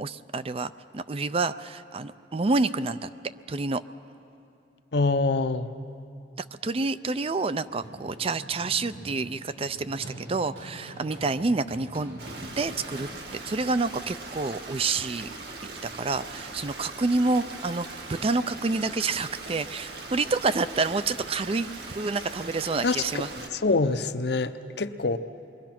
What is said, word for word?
あれは、売りは、あの、もも肉なんだって、鶏の。ああ。だから鶏、鶏をなんかこうチャー、チャーシューっていう言い方してましたけど、あみたいになんか煮込んで作るって、それがなんか結構美味しいだから、その角煮もあの豚の角煮だけじゃなくて、鶏とかだったらもうちょっと軽くなんか食べれそうな気が確かにします。そうですね。結構